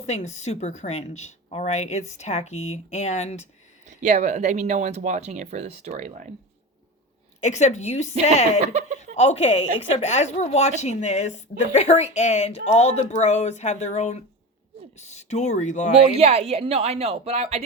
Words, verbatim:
thing's super cringe. All right, it's tacky and yeah, but I mean, no one's watching it for the storyline. Except you said, okay, except as we're watching this, the very end, all the bros have their own storyline. Well, yeah, yeah, no, I know, but I, I didn't.